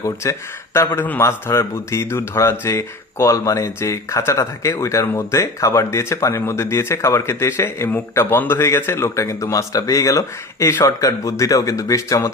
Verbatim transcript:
করছে। তারপর দেখুন মাছ ধরার বুদ্ধি, ইঁদুর ধরার যে কল মানে যে খাঁচাটা থাকে ওইটার মধ্যে খাবার দিয়েছে, পানির মধ্যে দিয়েছে, খাবার খেতে এসে এই মুখটা বন্ধ হয়ে গেছে, লোকটা কিন্তু মাছটা পেয়ে গেল। এই শর্টকাট বুদ্ধিটাও কিন্তু বেশ চমৎকার।